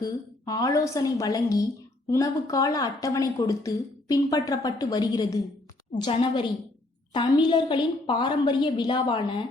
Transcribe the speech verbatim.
ஆலோசனை வழங்கி உணவு கால அட்டவணை கொடுத்து பின்பற்றப்பட்டு வருகிறது. ஜனவரி தமிழர்களின் பாரம்பரிய விழாவான